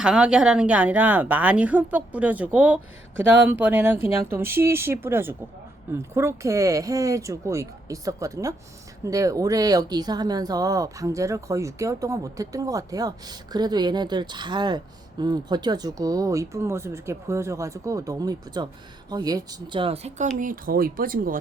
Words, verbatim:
강하게 하라는 게 아니라 많이 흠뻑 뿌려주고 그 다음번에는 그냥 좀 쉬쉬 뿌려주고 음, 그렇게 해주고 있, 있었거든요. 근데 올해 여기 이사하면서 방제를 거의 육 개월 동안 못했던 것 같아요. 그래도 얘네들 잘 음, 버텨주고 이쁜 모습 이렇게 보여줘가지고 너무 이쁘죠. 어, 얘 진짜 색감이 더 이뻐진 것 같아요.